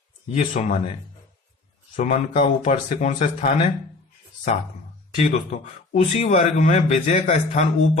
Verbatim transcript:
ये सुमन है, सुमन का ऊपर से कौन सा स्थान है, सातवां। ठीक दोस्तों, उसी वर्ग में विजय का स्थान ऊपर